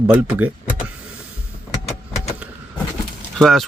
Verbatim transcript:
பல்புக்கு. So as